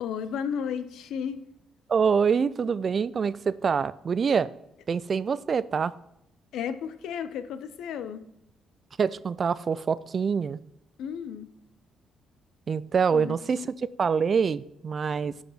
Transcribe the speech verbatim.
Oi, boa noite. Oi, tudo bem? Como é que você tá? Guria, pensei em você, tá? É porque o que aconteceu? Quer te contar uma fofoquinha? Hum, Então, eu não sei se eu te falei, mas